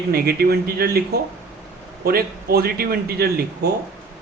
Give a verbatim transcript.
एक negative integer लिखो और एक पॉजिटिव इंटीजर लिखो